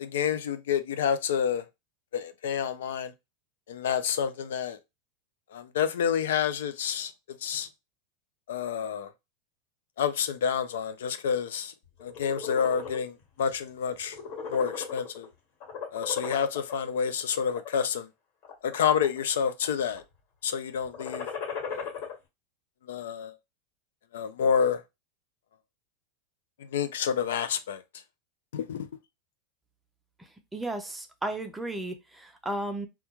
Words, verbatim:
the games you would get, you'd have to pay, pay online, and that's something that um, definitely has its its uh, ups and downs on. Just because games there are getting much and much more expensive, uh, so you have to find ways to sort of accustom accommodate yourself to that, so you don't leave in a, in a more unique sort of aspect. Yes, I agree. Um,